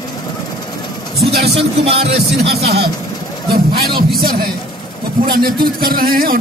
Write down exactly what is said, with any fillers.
सुदर्शन कुमार सिन्हा साहब जो fire officer है वो पूरा नेतृत्व कर रहे हैं और